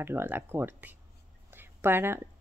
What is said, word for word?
a la corte para